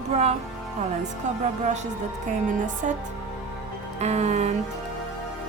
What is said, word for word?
Cobra, Allen's Cobra brushes that came in a set, and